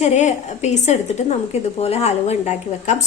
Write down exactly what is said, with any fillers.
ചെറിയ പീസ് എടുത്തിട്ട് നമുക്ക് ഇതുപോലെ ഹലുവ ഉണ്ടാക്കി വെക്കാം.